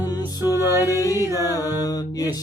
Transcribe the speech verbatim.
Sularıyla yeşil